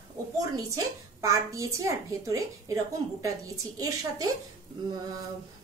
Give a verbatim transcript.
ওপর নিচে পাড় দিয়েছি আর ভেতরে এরকম বুটা দিয়েছি। এর সাথে